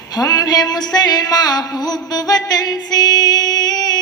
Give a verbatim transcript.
हम हैं मुसलमान खूब वतन से।